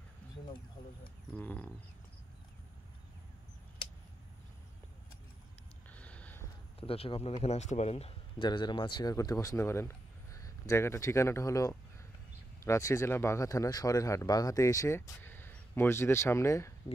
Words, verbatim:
ঝিনুক ভালো যায়। হুম তো দর্শক আপনারা এখানে আসতে পারেন যারা যারা মাছ শিকার করতে পছন্দ করেন। জায়গাটা ঠিকানাটা হলো রাজশাহী জেলা বাঘা থানা সরের হাট। বাঘাতে এসে মসজিদের সামনে